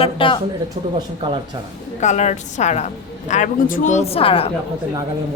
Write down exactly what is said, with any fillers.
এটা ছোট version colour ছাড়া কালার ছাড়া আর এবং ঝুল ছাড়া আপনাদের নাগালের